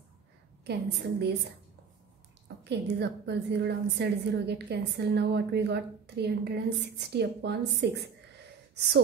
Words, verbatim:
cancel these. Okay, this upper zero, downside zero get cancelled. Now what we got? three hundred sixty upon six. So